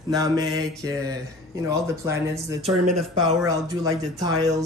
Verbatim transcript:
Namek, uh, you know, all the planets, the Tournament of Power. I'll do like the tiles.